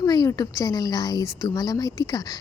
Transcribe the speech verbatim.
माय YouTube channel guys, तुम्हाला माहिती का